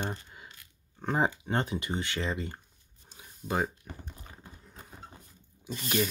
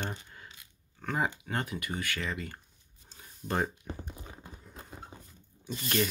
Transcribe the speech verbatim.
Uh, not nothing too shabby, but you can get